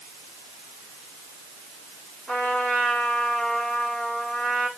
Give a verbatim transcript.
(no speech)